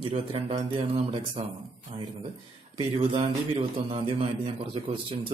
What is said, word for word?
ഇരുപത്തിരണ്ടാം തീയതിയാണ് നമ്മുടെ എക്സാം ആയിരുന്നത്. അപ്പൊ ഇരുപതാം തീയതി ഇരുപത്തി ഒന്നാം തീയതിയുമായിട്ട് ഞാൻ കുറച്ച് ക്വസ്റ്റ്യൻസ്